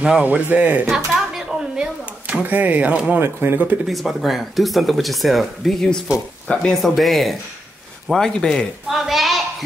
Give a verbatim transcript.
No, what is that? I found it on the mailbox. Okay, I don't want it, Quinn. Go pick the pizza off the ground. Do something with yourself. Be useful. Stop being so bad. Why are you bad? I'm bad.